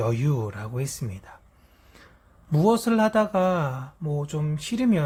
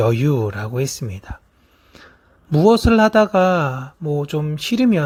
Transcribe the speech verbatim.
여유라고 했습니다. 무엇을 하다가 뭐 좀 싫으면